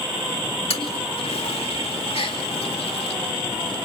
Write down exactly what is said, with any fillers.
(no speech)